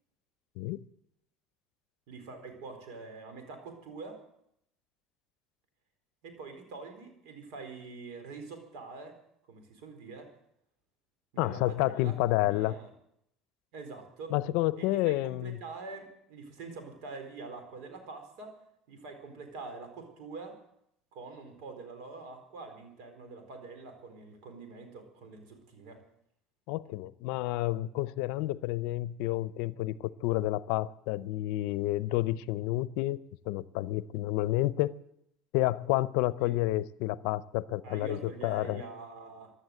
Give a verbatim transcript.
Sì. li fai cuocere a metà cottura e poi li togli e li fai risottare, come si suol dire, Ah, nella saltati in padella. padella. eh, Ma esatto. secondo E li fai te, mh, completare, li- senza buttare via l'acqua della pasta, gli fai completare la cottura con un po' della loro acqua all'interno della padella con il condimento, con le zucchine. ottimo, ma considerando per esempio un tempo di cottura della pasta di dodici minuti, che sono spaghetti normalmente, te a quanto la Sì. toglieresti la pasta per Eh, farla io la toglierei risottare? a